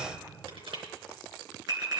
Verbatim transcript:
(no speech)